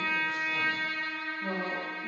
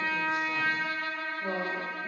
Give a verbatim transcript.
Wow.